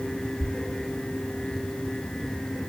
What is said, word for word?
(no speech)